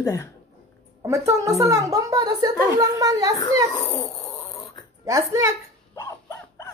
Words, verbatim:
Där. Om jag tongar så långt bomba, då ser jag tongar man, jag släck. Jag släck.